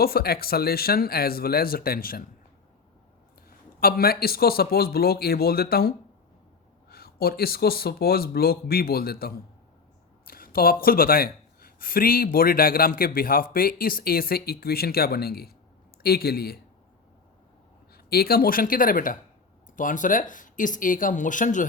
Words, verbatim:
Of acceleration as well as tension. अब मैं इसको सपोज ब्लॉक ए बोल देता हूं और इसको सपोज ब्लॉक बी बोल देता हूं। तो आप खुद बताएं फ्री बॉडी डायग्राम के बिहाफ पे इस ए से इक्वेशन क्या बनेगी ए के लिए। ए का मोशन किधर है बेटा? तो आंसर है इस ए का मोशन जो